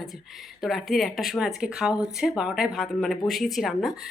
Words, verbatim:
আছে। তো রাত্রির একটার সময় আজকে খাওয়া হচ্ছে, বারোটায় ভাত মানে বসিয়েছি রান্না,